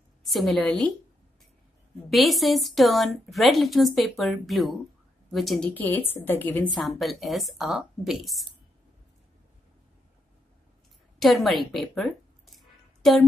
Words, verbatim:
Similarly, bases turn red litmus paper blue, which indicates the given sample is a base. Turmeric paper. Turmeric